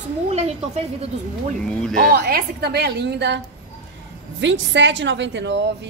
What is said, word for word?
Mulher, a gente não fez vida dos mulhos. Mulher. Ó, essa aqui também é linda. vinte e sete reais e noventa e nove